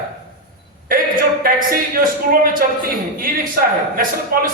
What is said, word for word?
एक जो टैक्सी जो स्कूलों में चलती है, ई रिक्शा है, नेशनल पॉलिसी